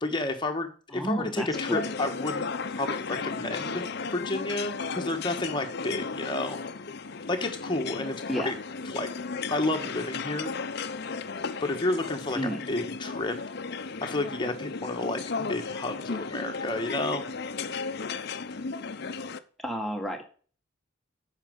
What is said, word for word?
But yeah, if I were if oh, I were to take a trip, cool. I wouldn't probably recommend Virginia because there's nothing like big, you know. Like it's cool and it's great. Yeah. Like I love living here. But if you're looking for like mm. a big trip, I feel like you gotta pick one of the like big hubs of America, you know. Uh, right.